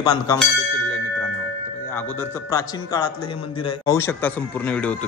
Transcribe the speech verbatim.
बांधकामामध्ये केलेलं आहे मित्रांनो. तर अगोदरचं प्राचीन काळातलं हे मंदिर आहे, पाहू शकता संपूर्ण व्हिडिओ तुम्ही.